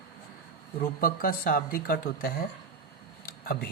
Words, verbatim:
रूपक का शाब्दिक अर्थ होता है अभी।